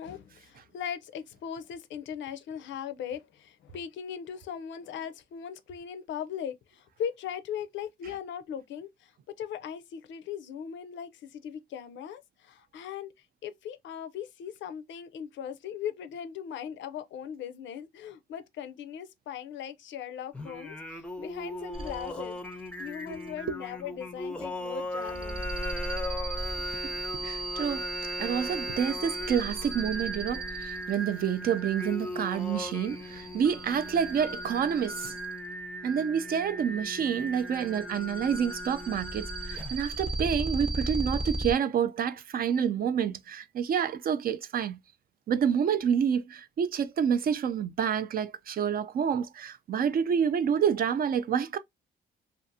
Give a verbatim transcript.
Let's expose this international habit, peeking into someone else's phone screen in public. We try to act like we are not looking, but our eyes secretly zoom in like C C T V cameras. And if we uh, we see something interesting, we pretend to mind our own business, but continue spying like Sherlock Holmes behind sunglasses. Humans were never designed like more charming. True. And also, there's this classic moment, you know, when the waiter brings in the card machine, we act like we are economists. And then we stare at the machine like we are anal- analyzing stock markets. And after paying, we pretend not to care about that final moment. Like, yeah, it's okay, it's fine. But the moment we leave, we check the message from the bank like Sherlock Holmes. Why did we even do this drama? Like, why